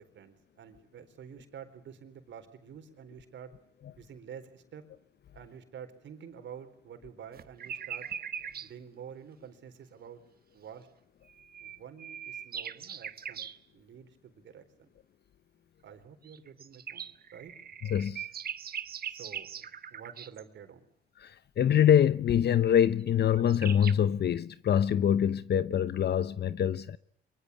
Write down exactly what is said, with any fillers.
difference. And you- so you start reducing the plastic use, and you start using less stuff, and you start thinking about what you buy, and you start being more, you know conscious about waste. One small, you know action leads to bigger action. I hope you are getting my point, right? Yes. So what would you like to add on? Every day we generate enormous amounts of waste plastic bottles, paper, glass, metals,